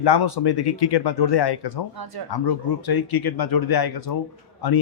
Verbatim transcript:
लामो समयदेखि क्रिकेटमा जोड्दै आएका छौँ। हाम्रो ग्रुप चाहिँ क्रिकेटमा जोड्दै आएका छौँ अनि